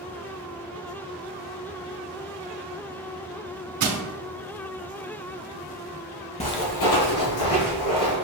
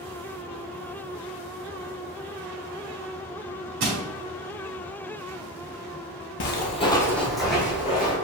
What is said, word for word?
(no speech)